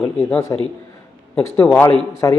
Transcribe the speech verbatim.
இதுதான் சரி. நெக்ஸ்ட்டு வாழை சரி